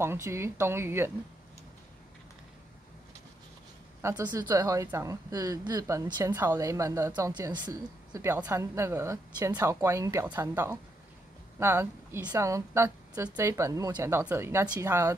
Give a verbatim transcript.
皇居东御苑。那这是最后一张，是日本浅草雷门的重见寺，是表参那个浅草观音表参道。那以上那这这一本目前到这里，那其他